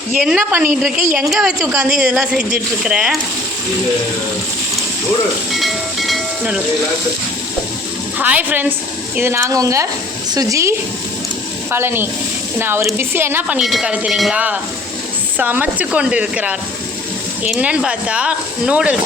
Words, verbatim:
என்ன பண்ணிட்டு இருக்க? எங்க வச்சு உட்காந்து இதெல்லாம் செஞ்சுட்டு இருக்கிற? ஹாய் ஃப்ரெண்ட்ஸ், இது நாங்கள் உங்கள் சுஜி பழனி. நான் அவர் பிஸியாக என்ன பண்ணிகிட்டு இருக்காரு தெரியுங்களா? சமைச்சு கொண்டு இருக்கிறார். என்னன்னு பார்த்தா நூடுல்ஸ்.